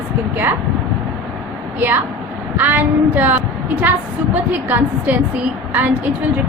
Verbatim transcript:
skincare. Yeah, and uh, it has super thick consistency and it will